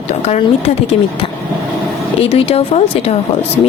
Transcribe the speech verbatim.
কারণ মিথ্যা থেকে মিথ্যা, এই দুইটাও ফলস, এটাও ফলস।